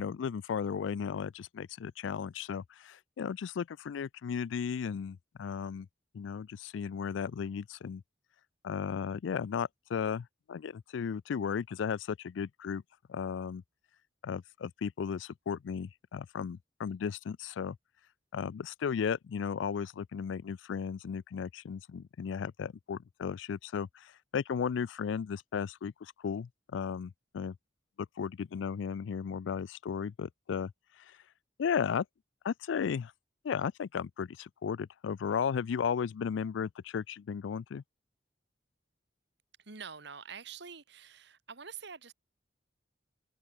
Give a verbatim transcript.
You know, living farther away now, that just makes it a challenge. So, you know, just looking for new community and, um, you know, just seeing where that leads. And, uh, yeah, not, uh, not getting too, too worried because I have such a good group, um, of, of people that support me, uh, from, from a distance. So, uh, but still yet, you know, always looking to make new friends and new connections and, and yeah, have that important fellowship. So making one new friend this past week was cool. Um, I look forward to getting to know him and hearing more about his story. But, uh, yeah, I'd, I'd say, yeah, I think I'm pretty supported overall. Have you always been a member at the church you've been going to? No, no. Actually, I want to say I just